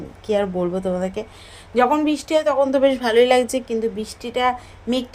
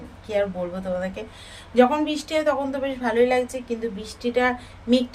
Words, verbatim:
কি আর বলবো তোমাদেরকে। যখন বৃষ্টি হয় তখন তো বেশ ভালোই লাগছে, কিন্তু বৃষ্টিটা মেঘ